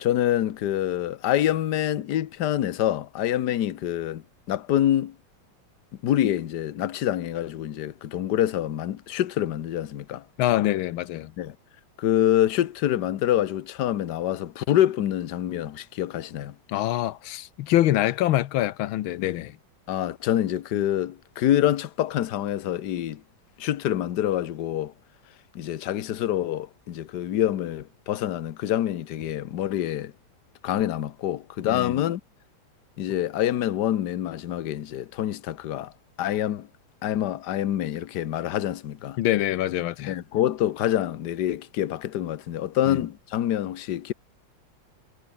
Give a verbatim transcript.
저는 그 아이언맨 일 편에서 아이언맨이 그 나쁜 무리에 이제 납치당해가지고 이제 그 동굴에서 만, 슈트를 만들지 않습니까? 아, 네네, 맞아요. 네. 그 슈트를 만들어가지고 처음에 나와서 불을 뿜는 장면 혹시 기억하시나요? 아, 기억이 날까 말까 약간 한데, 네네. 아, 저는 이제 그, 그런 척박한 상황에서 이 슈트를 만들어가지고 이제 자기 스스로 이제 그 위험을 벗어나는 그 장면이 되게 머리에 강하게 남았고, 그 음, 다음은 이제 아이언맨 일 맨 마지막에 이제 토니 스타크가 I am, I'm a Iron Man 이렇게 말을 하지 않습니까? 네네, 맞아요, 네, 맞아요. 그것도 가장 뇌리에 깊게 박혔던 것 같은데 어떤 음. 장면 혹시